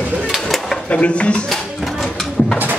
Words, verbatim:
Table six.